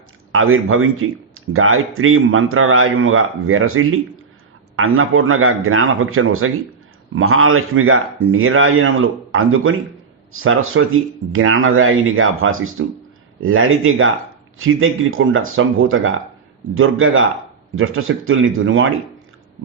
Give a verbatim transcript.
ఆవిర్భవించి గాయత్రీ మంత్రరాజముగా విరసిల్లి అన్నపూర్ణగా జ్ఞానభక్షను ఒసగి మహాలక్ష్మిగా నీరాజనములు అందుకొని సరస్వతి జ్ఞానదాయినిగా భాసిస్తూ లలితిగా చీతగ్నికుండ సంభూతగా దుర్గగా దుష్టశక్తుల్ని దునుమాడి